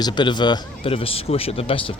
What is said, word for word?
There's a bit of a bit of a squish at the best of